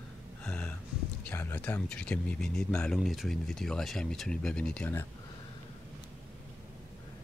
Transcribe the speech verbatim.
که البته همونجوری که میبینید معلوم نیست روی این ویدیو قشنگ میتونید ببینید یا نه.